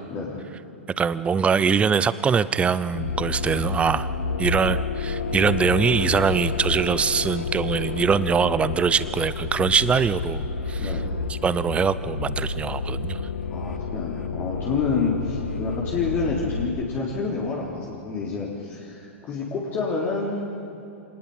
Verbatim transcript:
네네. 약간 뭔가 일련의 사건에 대한 거에 대해서, 아, 이런, 이런 내용이 이 사람이 저질렀을 경우에는 이런 영화가 만들어지겠구나. 약간 그런 시나리오로 네. 기반으로 해갖고 만들어진 영화거든요. 아, 특이하네요. 어, 저는 약간 최근에 좀 재밌게, 제가 최근에 영화를 안 봤어요. 근데 이제 굳이 꼽자면은